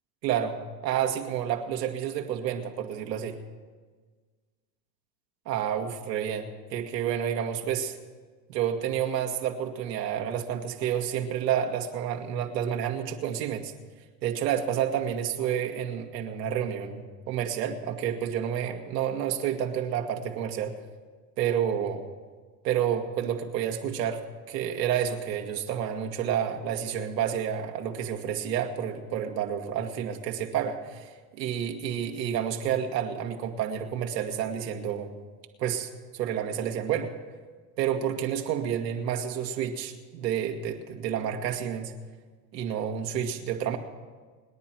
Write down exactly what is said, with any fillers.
Claro. Ah, sí, como la- los servicios de postventa, por decirlo así. Ah, uff, re bien. Qué, qué bueno, digamos, pues yo he tenido más la oportunidad, las plantas que yo siempre la- las, ma- las manejan mucho con Siemens. De hecho, la vez pasada también estuve en, en una reunión comercial, aunque pues yo no me, no, no estoy tanto en la parte comercial, pero, pero pues lo que podía escuchar que era eso, que ellos tomaban mucho la, la decisión en base a, a lo que se ofrecía por el, por el valor al final que se paga. Y, y- y digamos que al- al- a mi compañero comercial le estaban diciendo pues sobre la mesa le decían, bueno, pero ¿por qué nos convienen más esos switch de, de, de la marca Siemens y no un switch de otra marca?